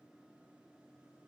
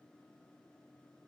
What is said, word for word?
(no speech)